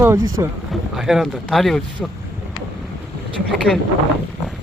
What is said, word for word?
어딨어? 아, 해란다. 다리 어딨어? 저렇게